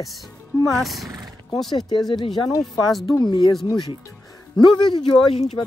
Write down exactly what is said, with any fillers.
mas com certeza ele já não faz do mesmo jeito. No vídeo de hoje a gente vai